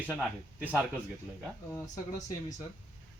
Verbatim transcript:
आहे ते सारखंच घेतलंय का? सगळं सेम आहे सर.